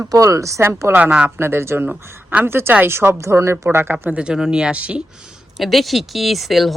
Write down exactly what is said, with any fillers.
Sample sample আনা আপনাদের জন্য। আমি তো চাই সব ধরনের প্রোডাক্ট আপনাদের জন্য নিয়ে আসি, দেখি কি সেল